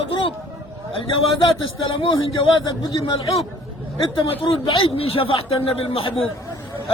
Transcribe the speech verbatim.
مضروب الجوازات استلموه، جوازك بقي ملعوب، انت مطرود بعيد من شفاعة النبي المحبوب.